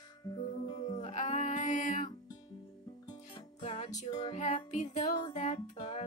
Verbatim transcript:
who I am. Glad you're happy though that part